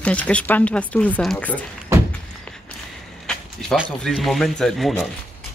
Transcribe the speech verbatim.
Bin ich gespannt, was du sagst. Okay. Ich warte auf diesen Moment seit Monaten.